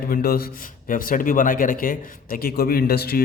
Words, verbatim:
Windows website भी बना के रखे ताकि कोई भी इंडस्ट्री